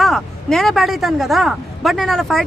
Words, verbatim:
నేనే బ్యాడ్ అవుతాను కదా, బట్ నేను అలా ఫైట్